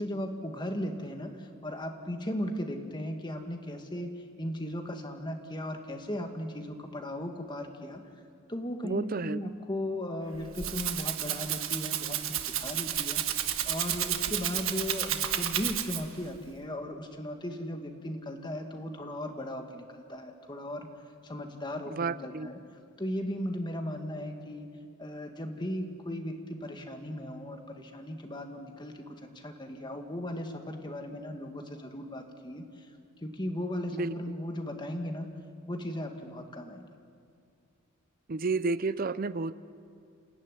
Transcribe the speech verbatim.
तो जब आप उभर लेते हैं ना और आप पीछे मुड़ के देखते हैं कि आपने कैसे इन चीज़ों का सामना किया और कैसे आपने चीज़ों का पड़ावों को पार किया, तो वो कहीं वो न तो है। कहीं आपको अ, व्यक्तित्व में बहुत बढ़ा देती है, बहुत कुछ सिखा देती है। और उसके बाद जब भी एक चुनौती आती है और उस चुनौती से जब व्यक्ति निकलता है, तो वो थोड़ा और बड़ा होके निकलता है, थोड़ा और समझदार होके वाक़ई, निकलता है। तो ये भी मुझे मेरा मानना है कि अ, जब भी कोई व्यक्ति परेशानी में हो और परेशानी के बाद वो निकल के कुछ अच्छा कर लिया हो, वो वाले सफ़र के बारे में ना लोगों से ज़रूर बात कीजिए, क्योंकि वो वाले सफ़र में बिल्कुल। वो जो बताएँगे ना, वो चीज़ें आपके बहुत काम आएँगी। जी, देखिए तो आपने बहुत